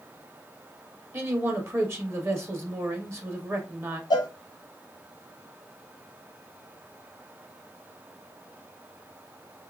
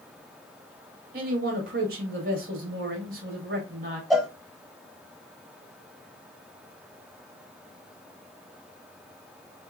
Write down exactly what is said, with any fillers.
Anyone approaching the vessel's moorings would have recognized it.